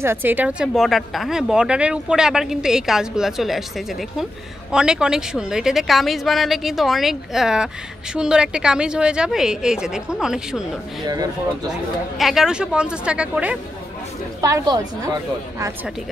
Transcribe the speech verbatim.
আচ্ছা, এটা হচ্ছে বর্ডারটা। হ্যাঁ, বর্ডারের উপরে আবার কিন্তু এই কাজগুলো চলে আসছে, যে দেখুন অনেক অনেক সুন্দর। এটাতে কামিজ বানালে কিন্তু অনেক সুন্দর একটা কামিজ হয়ে যাবে। এই যে দেখুন অনেক সুন্দর, এগারোশো পঞ্চাশ টাকা করে পার গজ না? আচ্ছা ঠিক আছে।